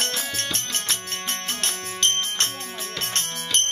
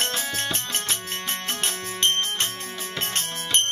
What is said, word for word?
(no speech)